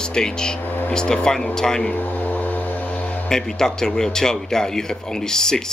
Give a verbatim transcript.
stage is the final timing. Maybe doctor will tell you that you have only six